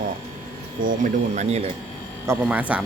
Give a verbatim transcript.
โค้งไปดูนมานี่เลยก็ประมาณสาม